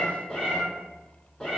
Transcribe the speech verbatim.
(no speech)